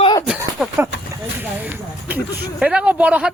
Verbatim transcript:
এই দেখো বড় হাত